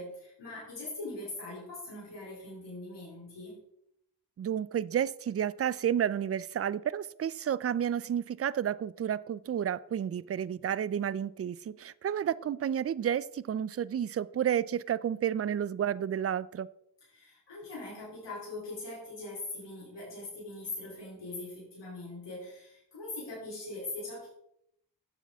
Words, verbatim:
Ma i gesti universali possono creare fraintendimenti? Dunque, i gesti in realtà sembrano universali, però spesso cambiano significato da cultura a cultura, quindi per evitare dei malintesi, prova ad accompagnare i gesti con un sorriso oppure cerca conferma nello sguardo dell'altro. Anche a me è capitato che certi gesti veni beh, gesti venissero fraintesi effettivamente. Come si capisce se ciò